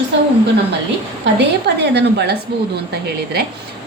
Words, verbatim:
so ಉಂಟು ನಮ್ಮಲ್ಲಿ ಪದೇ ಪದೇ ಅದನ್ನು ಬಳಸಬಹುದು ಅಂತ ಹೇಳಿದರೆ